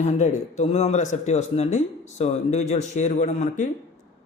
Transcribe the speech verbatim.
Hundred తొమ్మిది వందల SFT వస్తుందండి. సో ఇండివిజువల్ షేర్ కూడా మనకి